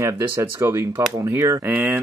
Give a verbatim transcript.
have this head sculpting pop on here, and